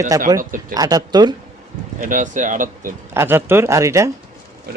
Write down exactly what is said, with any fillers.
তারপর আটাত্তর, এটা আছে আটাত্তর আটাত্তর আর এটা